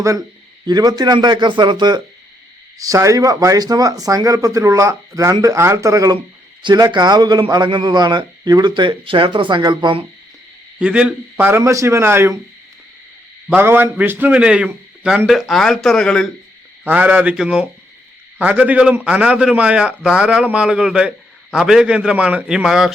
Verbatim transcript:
മുതൽ ഇരുപത്തിരണ്ട് ഏക്കർ സ്ഥലത്ത് ശൈവ വൈഷ്ണവ സങ്കല്പത്തിലുള്ള രണ്ട് ആൽത്തറകളും ചില കാവുകളും അടങ്ങുന്നതാണ് ഇവിടുത്തെ ക്ഷേത്ര സങ്കല്പം. ഇതിൽ പരമശിവനായും ഭഗവാൻ വിഷ്ണുവിനെയും രണ്ട് ആൽത്തറകളിൽ ആരാധിക്കുന്നു. അഗതികളും അനാഥരുമായ ധാരാളം ആളുകളുടെ അഭയകേന്ദ്രമാണ് ഈ മഹാ